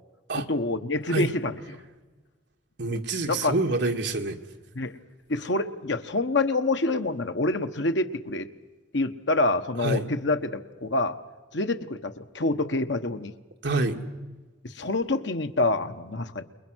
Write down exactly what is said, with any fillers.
ことを熱弁してたんですよ。一時期すごい話題でしたね。ねでそれいやそんなに面白いもんなら俺でも連れてってくれって言ったら、その手伝ってた子が連れてってくれたんですよ、京都競馬場に。はい。その時見たなんすかね、